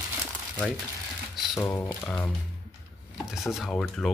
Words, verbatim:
right? So um, this is how it looks.